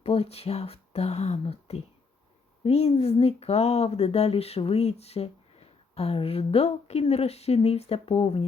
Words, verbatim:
почав танути. Він зникав дедалі швидше, аж доки не розчинився повністю.